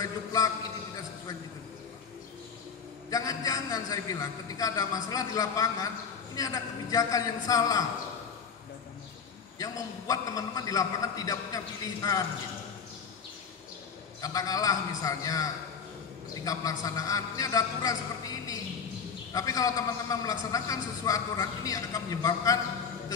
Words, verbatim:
Juklak ini tidak sesuai dengan Juklak. Jangan-jangan saya bilang ketika ada masalah di lapangan, ini ada kebijakan yang salah yang membuat teman-teman di lapangan tidak punya pilihan. Katakanlah misalnya ketika pelaksanaan ini ada aturan seperti ini, tapi kalau teman-teman melaksanakan sesuatu aturan ini akan menyebabkan